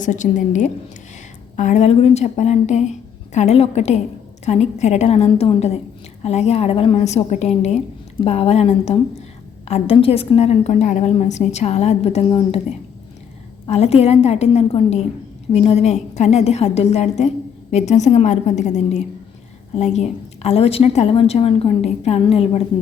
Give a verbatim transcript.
వచ్చిందండి. ఆడవాళ్ళ గురించి చెప్పాలంటే కళలు ఒక్కటే కానీ కెరటాలు అనంతం ఉంటుంది. అలాగే ఆడవాళ్ళ మనసు ఒకటే అండి, భావాలు అనంతం. అర్థం చేసుకున్నారనుకోండి ఆడవాళ్ళ మనసుని, చాలా అద్భుతంగా ఉంటుంది. అలా తీరాన్ని దాటిందనుకోండి వినోదమే, కానీ అది హద్దులు దాటితే విధ్వంసంగా మారిపోద్ది కదండి. అలాగే అలా వచ్చినట్టు తల వంచామనుకోండి ప్రాణం నిలబడుతుంది.